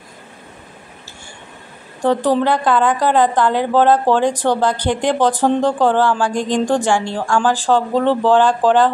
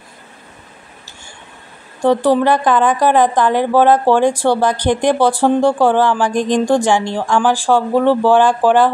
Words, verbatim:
তো তোমরা কারা কারা তালের বড়া করেছো বা খেতে পছন্দ করো আমাকে কিন্তু জানিও। আমার সবগুলো বড়া করা